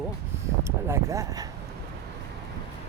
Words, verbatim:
I like that.